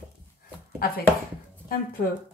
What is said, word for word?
avec un peu